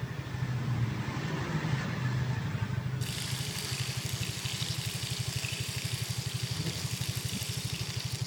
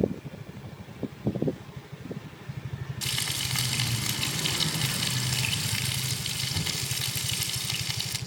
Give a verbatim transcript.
(no speech)